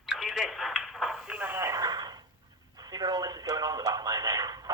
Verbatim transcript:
See this? See my hair? See where all this is going on the back of my neck?